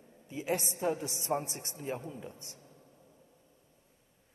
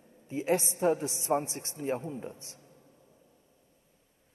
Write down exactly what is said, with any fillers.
die Esther des zwanzigsten Jahrhunderts.